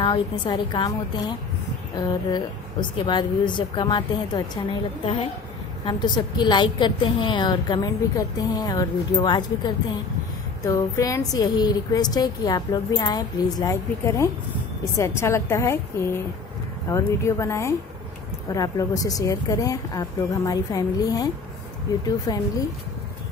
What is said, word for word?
ना इतने सारे काम होते हैं और उसके बाद व्यूज़ जब कम आते हैं तो अच्छा नहीं लगता है। हम तो सबकी लाइक करते हैं और कमेंट भी करते हैं और वीडियो वॉच भी करते हैं। तो फ्रेंड्स यही रिक्वेस्ट है कि आप लोग भी आएँ, प्लीज़ लाइक भी करें, इससे अच्छा लगता है कि और वीडियो बनाएं और आप लोगों से शेयर करें। आप लोग हमारी फैमिली हैं, यूट्यूब फैमिली।